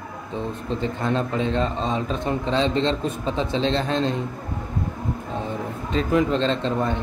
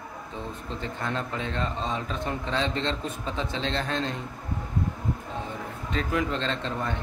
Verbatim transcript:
तो उसको दिखाना पड़ेगा। और अल्ट्रासाउंड कराए बगैर कुछ पता चलेगा है नहीं, और ट्रीटमेंट वगैरह करवाएं।